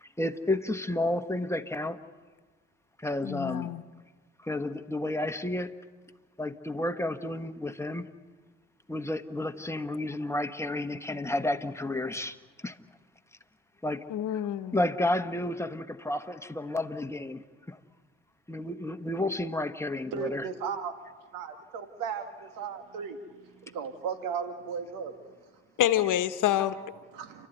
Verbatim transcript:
It's it's the small things that count, because um, because of the, the way I see it, like the work I was doing with him was like was like the same reason Mariah Carey and Nick Cannon had acting careers. like mm. like God knew it was not to make a profit; it's for the love of the game. I mean, we we've all seen Mariah Carey in glitter. It's hard. Nah, it's so fast. It's hard three. It's gonna fuck all this boy up. Anyway, so.